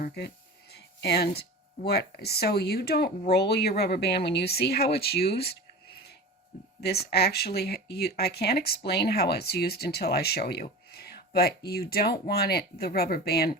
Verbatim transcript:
market. And what, so you don't roll your rubber band when you see how it's used. This actually, you, I can't explain how it's used until I show you, but you don't want it, the rubber band